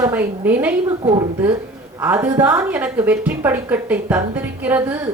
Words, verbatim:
நினைவு கூர்ந்து அதுதான் எனக்கு வெற்றி படிக்கட்டை தந்திருக்கிறது